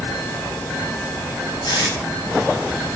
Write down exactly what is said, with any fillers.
(no speech)